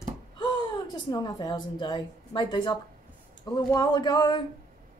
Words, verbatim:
Oh, just on a thousand day. Made these up a little while ago.